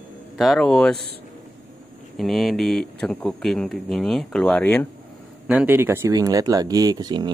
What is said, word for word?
Terus ini dicengkukin kayak gini, keluarin. Nanti dikasih winglet lagi ke sini.